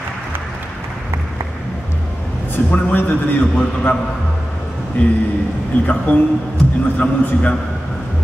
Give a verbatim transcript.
Se pone muy entretenido poder tocar eh, el cajón en nuestra música.